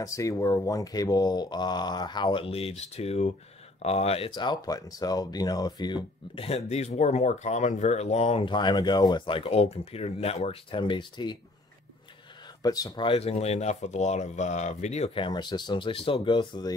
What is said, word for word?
see where one cable, uh, how it leads to uh, its output. And so, you know, if you, these were more common very long time ago with like old computer networks, ten base T. But surprisingly enough, with a lot of uh, video camera systems, they still go through the